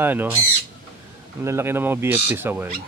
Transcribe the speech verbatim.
Ano, ang lalaki ng mga B F T sa well.